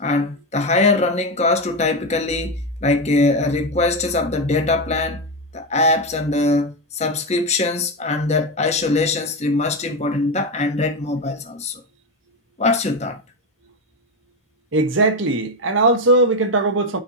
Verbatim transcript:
and the higher running cost to typically like a, a requests of the data plan, the apps and the subscriptions and that isolations the most important in the Android mobiles also. What's your thought? Exactly. And also we can talk about some